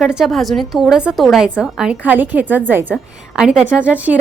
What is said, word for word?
कडच्या बाजूने थोडंसं तोडायचं आणि खाली खेचत जायचं आणि त्याच्या ज्या शिरा